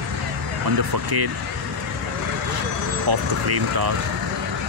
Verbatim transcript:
on the facade of the frame tower.